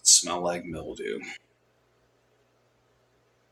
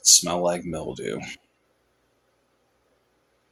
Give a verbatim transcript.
smell like mildew.